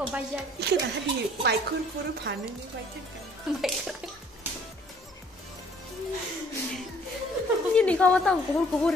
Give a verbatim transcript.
Bayar. Kita dah di baikun puru panen ni baikun kan. Baikun. Ini kau tahu kubur kubur.